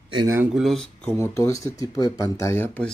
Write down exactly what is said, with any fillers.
en ángulos como todo este tipo de pantalla, pues